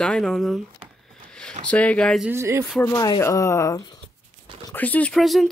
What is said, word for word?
dying on them. So yeah, guys, this is it for my uh Christmas present.